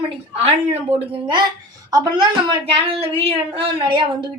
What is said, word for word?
மணி online போட்டுக்கோங்க. அப்புறம் தான் நம்ம சேனலில் வீடியோ நிறையா வந்து